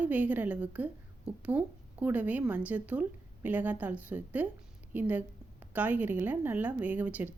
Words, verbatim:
வேகிற அளவுக்கு உப்பும் கூடவே மஞ்சத்தூள் மிளகாய்த்தூள் சேர்த்து இந்த காய்கறிகளை நல்லா வேக வச்சு எடுத்து